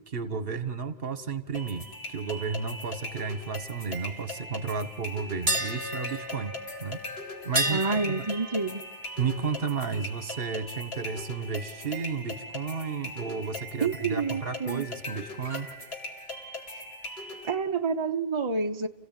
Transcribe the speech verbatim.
que o governo não possa imprimir, que o governo não possa criar inflação nele, não possa ser controlado por governo. Isso é o Bitcoin, né? Mas me, ah, entendi. Me conta mais, você tinha interesse em investir em Bitcoin ou você queria aprender a comprar coisas com Bitcoin? É, na verdade, os dois.